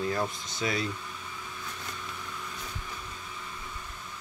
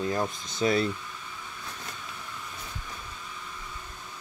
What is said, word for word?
Anything else to say?